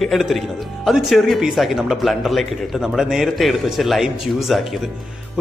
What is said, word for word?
എടുത്തിരിക്കുന്നത്. അത് ചെറിയ പീസാക്കി നമ്മുടെ ബ്ലെൻഡറിലേക്ക് ഇട്ടിട്ട് നമ്മുടെ നേരത്തെ എടുത്ത് വെച്ച് ലൈം ജ്യൂസ് ആക്കിയത്